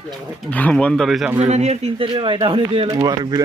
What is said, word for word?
बन्द रहेछ हाम्रो मुबारक